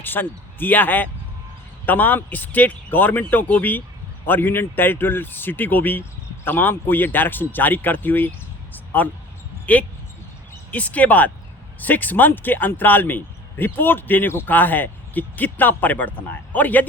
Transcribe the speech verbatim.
Action दिया है तमाम स्टेट गवर्नमेंटों को भी और यूनियन टेरिटोरियल सिटी को भी, तमाम को ये डायरेक्शन जारी करती हुई, और एक इसके बाद सिक्स मंथ के अंतराल में रिपोर्ट देने को कहा है कि कितना परिवर्तन आया। और यदि